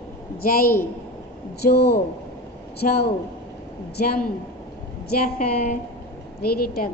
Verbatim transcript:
जय, जो, झौ, झम, जह. Read it again.